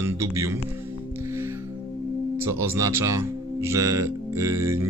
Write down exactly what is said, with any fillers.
dubium, co oznacza, że yy,